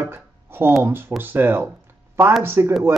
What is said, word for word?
homes for sale. Five secret ways